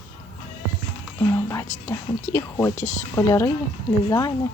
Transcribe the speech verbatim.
Бачите, які хочеш кольори, дизайни.